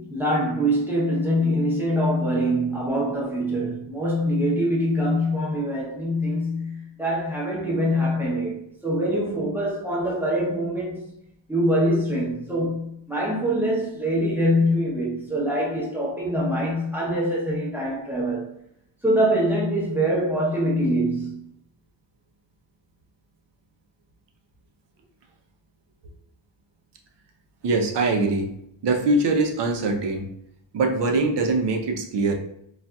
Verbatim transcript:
Learn to stay present instead of worrying about the future. Most negativity comes from imagining things that haven't even happened yet. So when you focus on the current moments, you worry shrink. So mindfulness really helps me with. So like stopping the mind's unnecessary time travel. So the present is where positivity lives. Yes, I agree. The future is uncertain, but worrying doesn't make it clear.